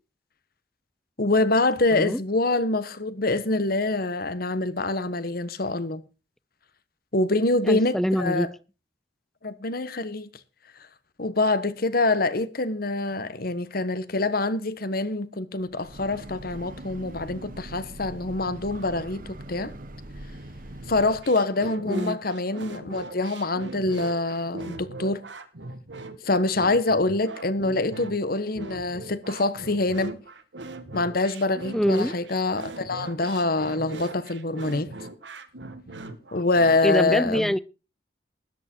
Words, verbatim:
وبعد مم. اسبوع المفروض باذن الله نعمل بقى العمليه ان شاء الله. وبيني ألف وبينك سلامة آه، عليكي. ربنا يخليكي. وبعد كده لقيت ان يعني كان الكلاب عندي كمان كنت متأخرة في تطعيماتهم، وبعدين كنت حاسة ان هم عندهم براغيث وبتاع، فرحت واخداهم هم مم. كمان مودياهم عند ال- الدكتور. فمش عايزة اقولك انه لقيته بيقولي ان ست فوكسي هانم ما عندهاش براغيث ولا مم. حاجة، طلع عندها لخبطة في الهرمونات. و ايه ده بجد يعني؟